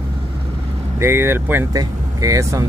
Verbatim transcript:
de ahí del puente, que es donde